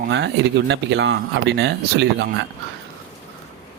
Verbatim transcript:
அவங்க இதுக்கு விண்ணப்பிக்கலாம் அப்படின்னு சொல்லியிருக்காங்க.